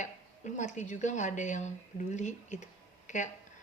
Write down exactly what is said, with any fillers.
lu mati juga nggak ada yang peduli gitu, kayak